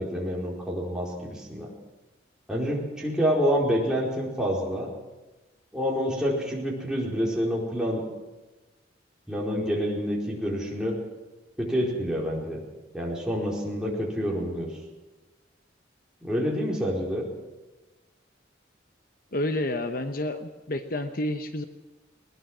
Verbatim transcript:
memnun kalınmaz gibisinden. Yani çünkü abi o an beklentim fazla. O an oluşacak küçük bir pürüz bile senin o plan, planın genelindeki görüşünü kötü etkiliyor bence. Yani sonrasında kötü yorumluyorsun. Öyle değil mi sence de? Öyle ya. Bence beklentiyi hiçbir